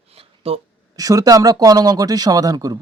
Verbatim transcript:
তো শুরুতে আমরা ক নং অঙ্কটির সমাধান করব।